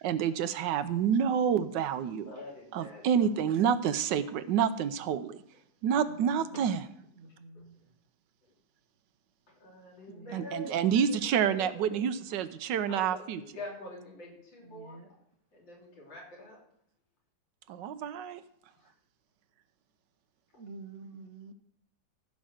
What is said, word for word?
and they just have no value of anything. Nothing's sacred, nothing's holy, not nothing. And, and and these the children that Whitney Houston says, the children of our future. You guys want to make two more, and then we can wrap it up? All right. Mm.